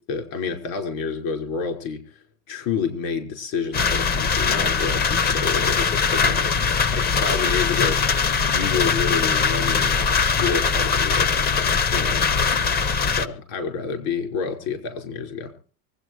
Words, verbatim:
uh, I mean, a thousand years ago, as royalty truly made decisions for the country. Now royalty, so it was just like, like a thousand years ago, you were really running your country. You know, so I would rather be royalty a thousand years ago.